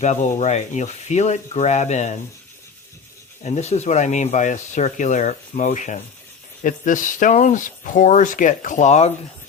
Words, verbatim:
bevel right. And you'll feel it grab in. And this is what I mean by a circular motion. If the stone's pores get clogged